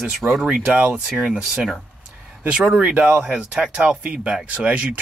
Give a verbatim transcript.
this rotary dial that's here in the center. This rotary dial has tactile feedback, so as you